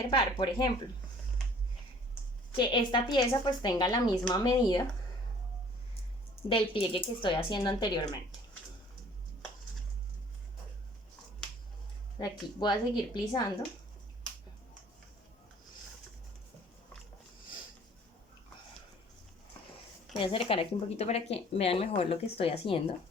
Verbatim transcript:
observar, por ejemplo, que esta pieza pues tenga la misma medida del pliegue que estoy haciendo anteriormente. Aquí voy a seguir plisando. Voy a acercar aquí un poquito para que vean mejor lo que estoy haciendo.